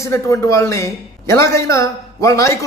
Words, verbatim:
చేసినటువంటి వాళ్ళని ఎలాగైనా వాళ్ళ నాయకులు